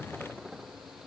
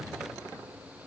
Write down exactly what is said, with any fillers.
(no speech)